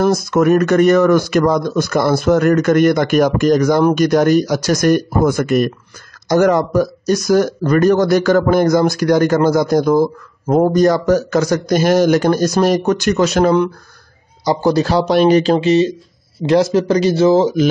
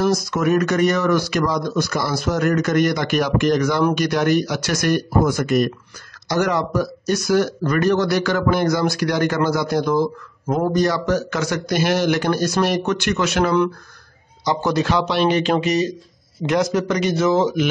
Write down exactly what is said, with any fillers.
को रीड करिए और उसके बाद उसका आंसर रीड करिए ताकि आपके एग्ज़ाम की तैयारी अच्छे से हो सके। अगर आप इस वीडियो को देखकर अपने एग्ज़ाम्स की तैयारी करना चाहते हैं तो वो भी आप कर सकते हैं, लेकिन इसमें कुछ ही क्वेश्चन हम आपको दिखा पाएंगे क्योंकि गैस पेपर की जो